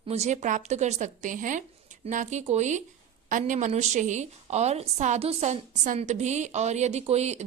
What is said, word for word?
मुझे प्राप्त कर सकते हैं, ना कि कोई अन्य मनुष्य ही। और साधु संत भी, और यदि कोई